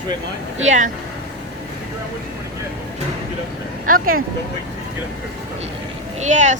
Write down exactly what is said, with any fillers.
Straight line? Okay. Yeah. Figure out what you want to get before you get up there. Okay. Don't wait till you get up there. Yes.